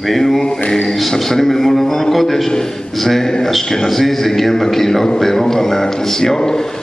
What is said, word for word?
ואילו ספסלים מול ארון הקודש זה אשכנזי, זה הגיע בקהילות באירופה מהכנסיות